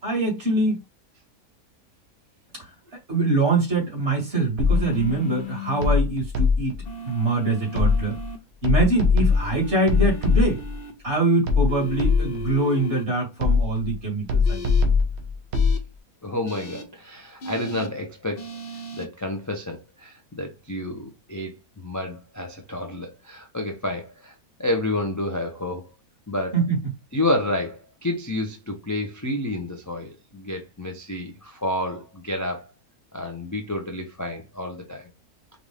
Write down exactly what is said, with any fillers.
I actually launched it myself because I remember how I used to eat mud as a toddler. Imagine if I tried that today, I would probably glow in the dark from all the chemicals I use. Oh my god. I did not expect that confession that you ate mud as a toddler. Okay, fine. Everyone do have hope. But you are right. Kids used to play freely in the soil, get messy, fall, get up, and be totally fine all the time.